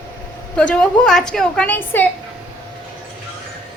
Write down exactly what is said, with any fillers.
তোজবাবু আজকে ওখানেই সে